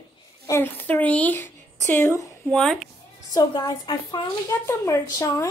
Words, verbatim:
And three, two, one. So guys, I finally got the merch on.